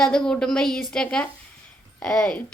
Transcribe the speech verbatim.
അത് കൂട്ടുമ്പോൾ ഈസ്റ്റൊക്കെ